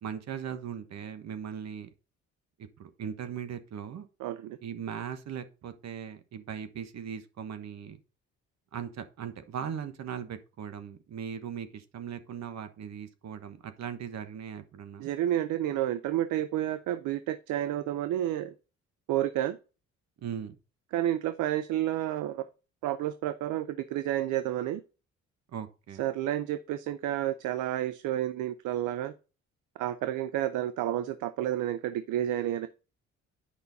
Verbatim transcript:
మంచిగా చదువుంటే మిమ్మల్ని ఇప్పుడు ఇంటర్మీడియేట్‌లో అవునండి. ఈ మ్యాథ్స్ లేకపోతే ఈ బైపీసీ తీసుకోమని అంచ అంటే వాళ్ళు అంచనాలు పెట్టుకోవడం, మీరు మీకిష్టం లేకున్నా వాటిని తీసుకోవడం అట్లాంటివి జరిగినాయా ఎప్పుడన్నా? జరిగినియంటే నేను ఇంటర్మీడియేట్ అయిపోయాక బీటెక్ జాయిన్ అవుదామని కోరిక. హ్మ్. కానీ ఇంట్లో ఫైనాన్షియల్ ప్రాబ్లమ్స్ ప్రకారం ఇంక డిగ్రీ జాయిన్ చేద్దామని. ఓకే. సర్లే అని చెప్పేసి ఇంకా చాలా ఇష్యూ అయింది ఇంట్లో అలాగా. ఆఖరికి ఇంకా దానికి తలవంచక తప్పలేదు. నేనింకా డిగ్రీయే జాయిన్ అయ్యాను.